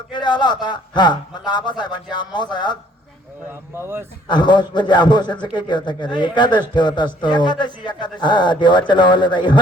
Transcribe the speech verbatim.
केडे आला होता हा म्हणलं आबासाहेबांची अमावसाहेब अमावस म्हणजे अमावस्याचं काही ठेवता का रे एकादश ठेवत असतो एकादशी एकादशी हा देवाच्या नावानं